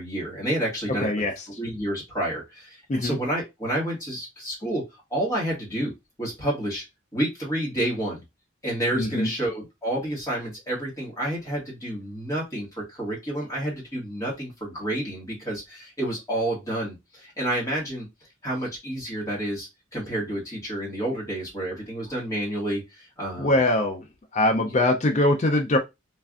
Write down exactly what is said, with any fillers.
year, and they had actually done Okay, it like yes. three years prior. And so Mhm. when I when I went to s school, all I had to do was publish week three, day one, and there's gonna Mhm. show all the assignments, everything. I had had to do nothing for curriculum. I had to do nothing for grading because it was all done. And I imagine how much easier that is compared to a teacher in the older days where everything was done manually. Um Well, I'm about to go to the dirt